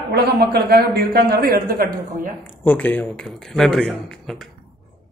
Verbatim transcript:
உலக மக்களுக்காக இப்படி இருக்காங்கிறது எடுத்து காட்டியிருக்கோம். ஓகே ஓகே ஓகே நன்றி நன்றி.